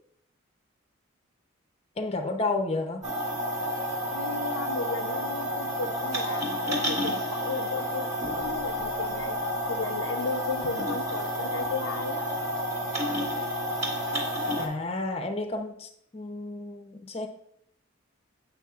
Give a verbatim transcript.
Em gặp ở đâu vậy? Em ờ, một lần là em từ trong nhà từ từ thành phố lên vô vô vô về thành phố này, một lần là em đi chương trình hỗ trợ cho ca pê i á. À, em đi con ừm, xe